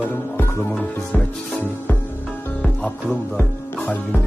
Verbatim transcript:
Aklımın hizmetçisi, aklım da kalbimde.